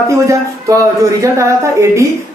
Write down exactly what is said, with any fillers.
हो जाए। तो जो रिजल्ट आया था एडी